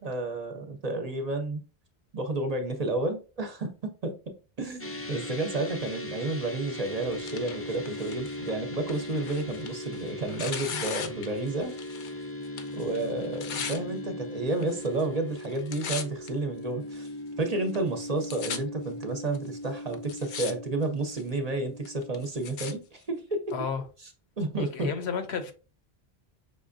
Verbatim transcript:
آه تقريبا باخد ربع جنيه في الأول. بس كان ساعتها كان أيام البريزة شغالة والشيلن وكده، كنت بجيب يعني كنت باكل سوبر البري كان بنص جنيه، كان قصدي ب- ببريزة. وفاهم انت كانت ايام يسطا، اللي هو بجد الحاجات دي كانت بتغسلني من جوه. فاكر انت المصاصة اللي انت كنت مثلا بتفتحها وتكسب فيها، تجيبها بنص جنيه باين تكسب فيها نص جنيه تاني. اه، ايام زمان كان